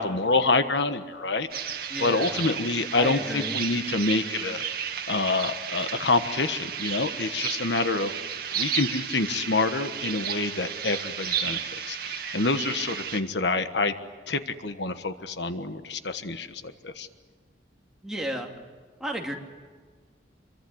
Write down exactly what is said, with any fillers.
the moral high ground, and you're right. Yeah. But ultimately, I don't think we need to make it a, uh, a competition. You know, it's just a matter of we can do things smarter in a way that everybody benefits. And those are sort of things that I, I typically want to focus on when we're discussing issues like this. Yeah, I'd agree.